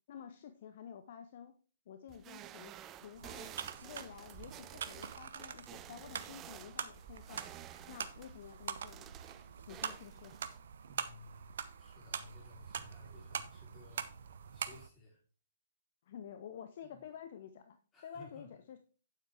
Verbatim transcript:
那么事情还没有发生，我就已经有点担心，未来也许是可能发生一些高温的天气影响现象，那为什么要这么做呢？你说是不是？是的，这种题材非常值得学习。没有，我我是一个悲观主义者了。悲观主义者是